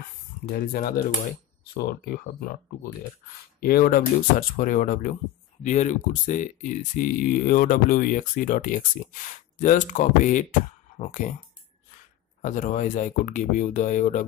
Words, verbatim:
there is another Y, so you have not to go there. A O W, search for A O W. There you could say see A O W exe.exe. Just copy it, okay. Otherwise I could give you the A O W